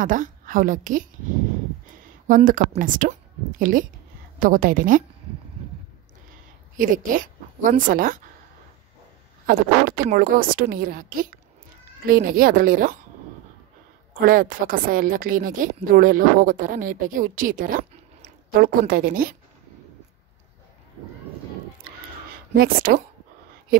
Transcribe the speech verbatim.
ಅದ ಅವಲಕ್ಕಿ ಒಂದು ಕಪ್ನಷ್ಟು ಇಲ್ಲಿ ತಗೋತಾ ಇದ್ದೀನಿ. ಇದಕ್ಕೆ ಒಂದು ಸಲ ಅದು ಪೂರ್ತಿ ಮುಳುಗೋವಷ್ಟು ನೀರು ಹಾಕಿ ಕ್ಲೀನಾಗಿ ಅದರಲ್ಲಿರೋ ಕೊಳೆ ಅಥವಾ ಕಸ ಎಲ್ಲ ಕ್ಲೀನಾಗಿ ಧೂಳು ಎಲ್ಲ ಹೋಗೋ ಥರ ನೀಟಾಗಿ ಉಜ್ಜಿ ಈ ಥರ ತೊಳ್ಕೊತಾ ಇದ್ದೀನಿ. ನೆಕ್ಸ್ಟು